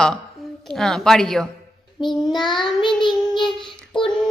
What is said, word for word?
ആ പാടിക്കോ.